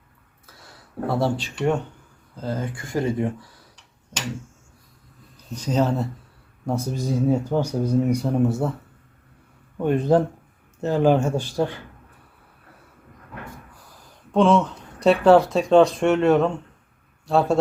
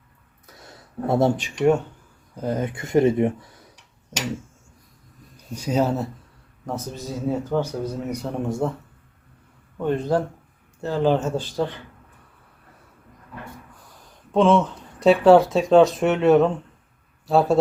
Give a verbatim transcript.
Adam çıkıyor, e, küfür ediyor. E, yani nasıl bir zihniyet varsa bizim insanımızda. O yüzden değerli arkadaşlar, bunu tekrar tekrar söylüyorum. Arkadaşlar